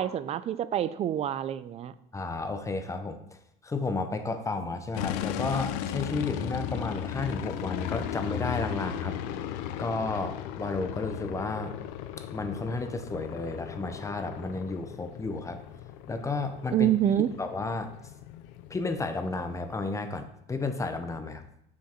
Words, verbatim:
ส่วนมากพี่จะไปทัวร์อะไรอย่างเงี้ยอ่าโอเคครับผมคือผมมาไปเกาะเต่ามาใช่ไหมครับแล้วก็ใช้ชีวิตอยู่ที่นั่นประมาณห้าถึงหกวันก็จำไม่ได้ลางๆครับก็วาโลก็รู้สึกว่ามันค่อนข้างที่จะสวยเลยและธรรมชาติอะมันยังอยู่ครบอยู่ครับแล้วก็มันเป็นอือหือที่แบบว่าพี่เป็นสายดำน้ำไหมครับเอาง่ายๆก่อนพี่เป็นสายดำน้ำไหมครับ